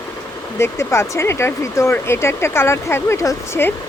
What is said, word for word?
দেখতে পাচ্ছেন এটার ভিতর এটা একটা কালার থাকবে, এটা হচ্ছে